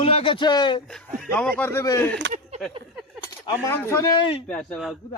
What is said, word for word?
ভুলে গেছে, ক্ষমা করে দেবে। আর মাংস নেই।